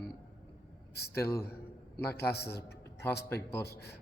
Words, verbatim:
Still, not classed as a prospect, but